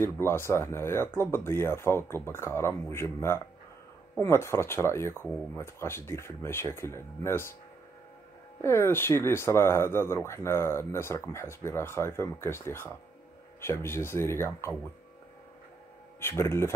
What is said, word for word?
البلاصه هنايا طلب الضيافه وطلب الكرم وجمع، وما تفرضش رايك وما تبقاش دير في المشاكل عند الناس. الشيء اللي صرا هذا دروك حنا الناس راكم حاسبين راه خايفه، ما كاش اللي خاف. الشعب الجزائري كاع مقود، شبر اللف